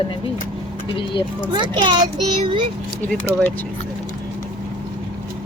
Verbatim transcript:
అనేవి ఇవి ear phones ఇవి ప్రొవైడ్ చేశారు.